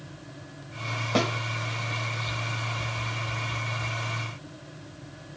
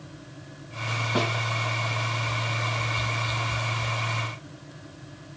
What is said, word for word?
(no speech)